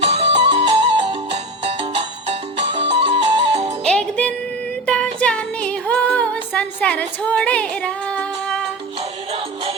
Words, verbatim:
एक दिन तो जाने हो संसार छोडेर